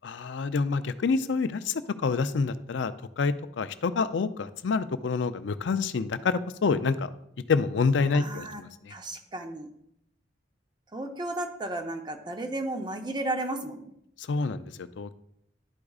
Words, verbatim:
ああ、でも、ま、逆にそういうらしさとかを出すんだったら、都会とか人が多く集まるところの方が無関心だからこそ、なんかいても問題ない気がしああ、ますね。確かに。東京だったらなんか誰でも紛れられますもん。そうなんですよ。と